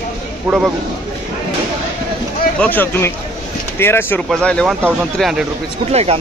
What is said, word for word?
पुढं बघू बघू शकतो तुम्ही तेराशे रुपये जायले one thousand three hundred rupees. कुठला आहे कांदा?